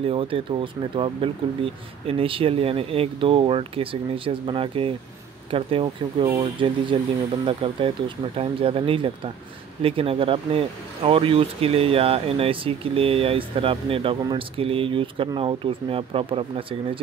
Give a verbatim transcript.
होते तो उसमें तो आप बिल्कुल भी इनिशियल यानी एक दो वर्ड के सिग्नेचर्स बना के करते हो, क्योंकि वो जल्दी जल्दी में बंदा करता है तो उसमें टाइम ज़्यादा नहीं लगता। लेकिन अगर अपने और यूज़ के लिए या एन आई सी के लिए या इस तरह अपने डॉक्यूमेंट्स के लिए यूज़ करना हो तो उसमें आप प्रॉपर अपना सिग्नेचर